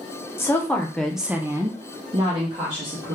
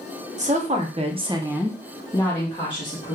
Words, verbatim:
So far good, said Anne, nodding cautious approval.